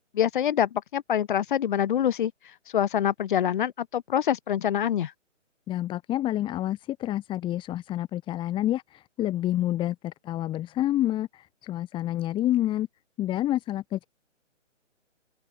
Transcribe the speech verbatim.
Biasanya dampaknya paling terasa di mana dulu sih? Suasana perjalanan atau proses perencanaannya? Dampaknya paling awal sih terasa di suasana perjalanan ya, lebih mudah tertawa bersama, suasananya ringan, dan masalah kecil